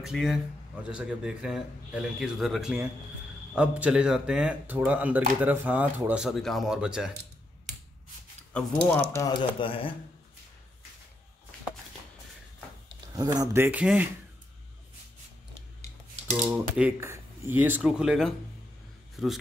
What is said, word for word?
रख ली है और जैसा कि आप देख रहे हैं एल एन कीज़ उधर रख ली हैं। अब चले जाते हैं थोड़ा अंदर की तरफ। हाँ, थोड़ा सा भी काम और बचा है। अब वो आपका आ जाता है, अगर आप देखें तो एक ये स्क्रू खुलेगा, फिर उसके